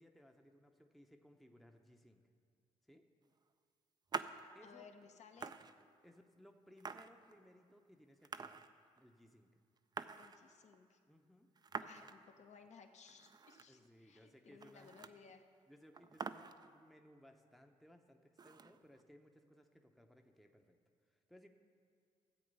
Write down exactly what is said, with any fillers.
te va a salir una opción que dice configurar G-Sync, ¿sí? Eso, a ver, me sale. Eso es lo primero, primerito que tienes que activar, el G-Sync. El G-Sync. Uh-huh. Ay, un poco de vaina aquí. Sí, yo sé que es una, idea. Yo sé que es un menú bastante, bastante extenso, pero es que hay muchas cosas que tocar para que quede perfecto. Entonces,